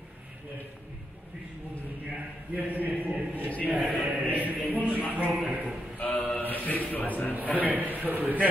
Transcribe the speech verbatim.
Yes, yes, yes, yes. Once it's broken, uh, okay.